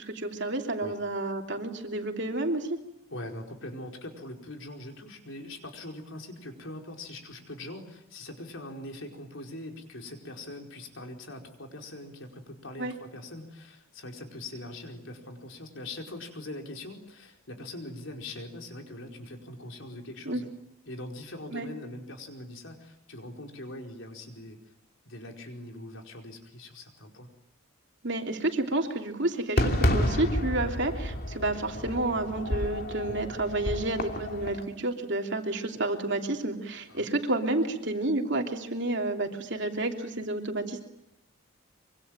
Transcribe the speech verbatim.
Ce que tu observais, ça leur Oui. a permis de se développer eux-mêmes aussi? Ouais, non, complètement. En tout cas, pour le peu de gens que je touche, mais je pars toujours du principe que peu importe si je touche peu de gens, si ça peut faire un effet composé et puis que cette personne puisse parler de ça à trois personnes, qui après peuvent parler à Ouais. trois personnes, c'est vrai que ça peut s'élargir, ils peuvent prendre conscience. Mais à chaque fois que je posais la question, la personne me disait: «Ah, mais je savais pas, c'est vrai que là, tu me fais prendre conscience de quelque chose.» Mmh. Et dans différents Ouais. domaines, la même personne me dit ça. Tu te rends compte que, ouais, il y a aussi des, des lacunes niveau ouverture d'esprit sur certains points. Mais est-ce que tu penses que du coup c'est quelque chose que toi aussi tu as fait? Parce que bah forcément avant de te mettre à voyager, à découvrir de nouvelles cultures, tu devais faire des choses par automatisme. Est-ce que toi-même tu t'es mis du coup à questionner, heu, bah, tous ces réflexes, tous ces automatismes?